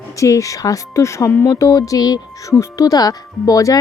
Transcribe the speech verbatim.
যে স্বাস্থ্যসম্মত যে সুস্থতা বজায়